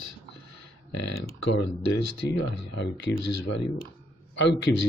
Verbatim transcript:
and current density. I, I will keep this value. I will keep this